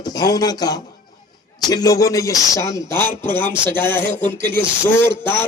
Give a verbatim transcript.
भावना का जिन लोगों ने ये शानदार प्रोग्राम सजाया है उनके लिए जोरदार